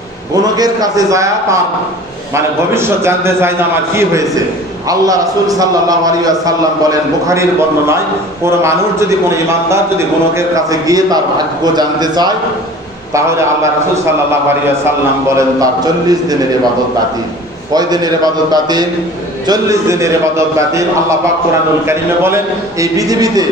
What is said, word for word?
গুণকের কাছে যায় তার মানে ভবিষ্যৎ জানতে চাই যে আমার কি হয়েছে। আল্লাহ রাসূল সাল্লাল্লাহু আলাইহি ওয়াসাল্লাম বলেন, বুখারীর বর্ণনায়, কোনো মানুষ যদি কোনো ইমানদার যদি গুণকের কাছে গিয়ে তার ভাগ্য জানতে চায়, তাহলে আল্লাহ রাসূল সাল্লাল্লাহু আলাইহি ওয়াসাল্লাম বলেন তার চল্লিশ দিনের ইবাদত বাতিল। কয় দিনের ইবাদত বাতিল? চল্লিশ দিনের ইবাদত বাতিল। আল্লাহ পাক কোরআনুল কারীমে বলেন, এই পৃথিবীতে